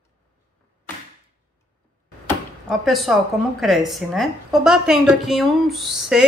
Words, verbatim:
Ó, pessoal, como cresce, né? Tô batendo aqui uns seis